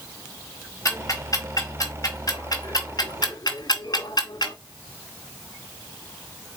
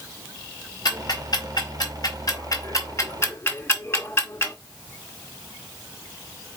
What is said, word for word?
(no speech)